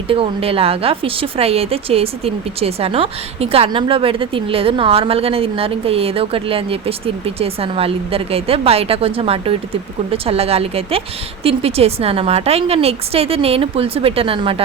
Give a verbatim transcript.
నీట్గా ఉండేలాగా fish fry అయితే చేసి తినిపించేశాను. ఇంకా అన్నంలో పెడితే తినలేదు, నార్మల్గానే తిన్నారు. ఇంకా ఏదో ఒకటిలే అని చెప్పేసి తినిపించేశాను వాళ్ళిద్దరికైతే. బయట కొంచెం అటు ఇటు తిప్పుకుంటూ చల్లగాలికైతే తినిపించేసాను అనమాట. ఇంకా నెక్స్ట్ అయితే నేను పులుసు పెట్టాను అనమాట.